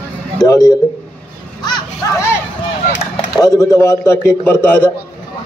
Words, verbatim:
ದಾಳಿಯಲ್ಲಿ ಅದ್ಭುತವಾದಂತ ಕಿಕ್ ಬರ್ತಾ ಇದೆ.